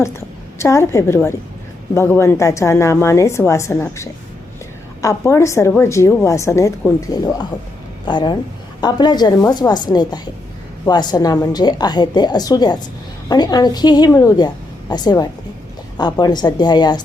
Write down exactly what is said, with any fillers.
अर्थ चार फेब्रुवारी भगवंताच्या नामानेच वासनाक्षय. आपण सर्व जीव वासनेत गुंतलेलो आहोत, कारण आपला जन्मच वासनेत आहे. वासना म्हणजे आहे ते असू द्याच आणि आणखीही मिळू द्या असे वाटणे. आपण सध्या या